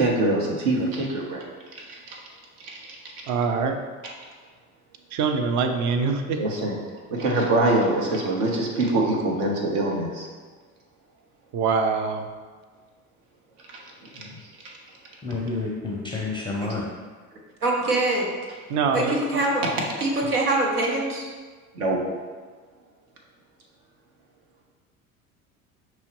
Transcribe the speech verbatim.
That girl Sativa kicker, bro. Alright. She don't even like me anyway. Listen, look at her bio. It says religious people equal mental illness. Wow. Maybe we can change your mind. Okay. No. But you can have, people can have opinions? No.